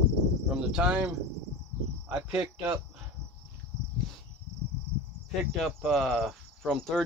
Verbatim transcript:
from the time I picked up picked up uh, from third